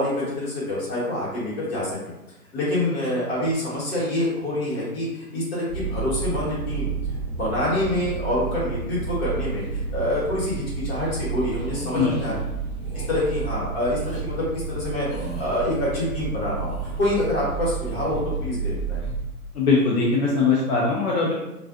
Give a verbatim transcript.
अच्छी तरह से व्यवसाय को आगे लेकर जा सकें। लेकिन अभी समस्या ये हो रही है कि इस तरह की भरोसेमंद टीम बनाने में और उनका नेतृत्व करने में थोड़ी सी हिचकिचाहट सी हो रही है। मुझे समझ नहीं आ रहा इस तरह की हाँ इस तरह की मतलब किस तरह से मैं एक अच्छी टीम बना पाऊँ। कोई अगर आपके पास सुझाव हो तो प्लीज़ दे देना है। बिल्कुल, देखिए मैं समझ पा रहा हूँ और अब